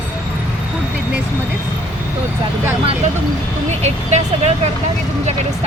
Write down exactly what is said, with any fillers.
Food बिझनेसमध्येच तो चालू. मग आता तुम्ही एकट्या सगळं करता की तुमच्याकडे